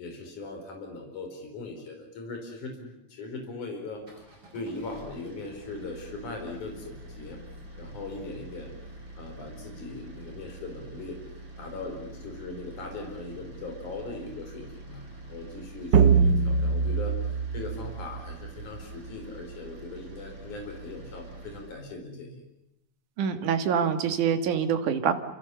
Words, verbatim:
也是希望他们能够提供一些的。就是其实其实是通过一个对以往的一个面试的失败的一个总结，然后一点一点啊、呃、把自己那个面试的能力达到就是那个搭建成一个比较高的一个水平，然后继续去挑战。我觉得这个方法还是非常实际的，而且我觉得应该应该会很有效的。非常感谢你的建议。嗯，那希望这些建议都可以吧。